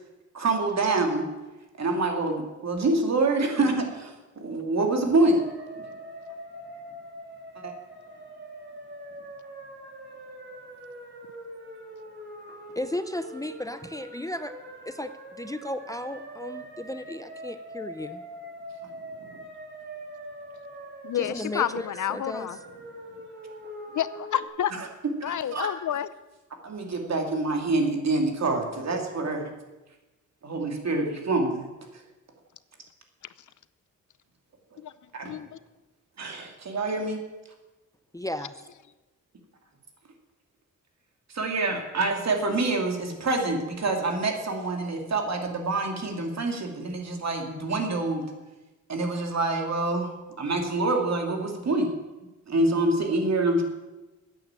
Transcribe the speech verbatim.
crumbled down. And I'm like, well, well, geez, Lord, what was the point? Is it just me, but I can't, do you ever, it's like, did you go out on Divinity? I can't hear you. Yeah, she probably went out. Hold on. Yeah. Right. Oh, boy. Let me get back in my handy dandy car, because that's where the Holy Spirit is flowing. Can y'all hear me? Yes. So yeah, I said for me it was his presence, because I met someone and it felt like a divine kingdom friendship, and then it just like dwindled, and it was just like, well, I'm asking the Lord, like, what was the point? And so I'm sitting here and I'm